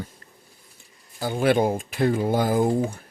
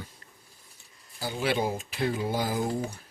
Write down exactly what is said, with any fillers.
a little too low